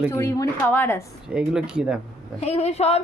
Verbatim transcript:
চুড়িমুড়ি খাওয়ার আছে। এইগুলো কি দেখো, এইগুলো সব